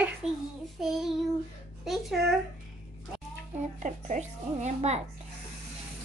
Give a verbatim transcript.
See, see you later. Peppers in a box.